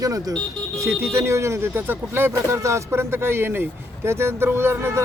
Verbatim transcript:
होतं शेतीचं नियोजन होतं त्याचा कुठल्याही प्रकारचा आजपर्यंत काही हे नाही. त्याच्यानंतर उदाहरणार्थ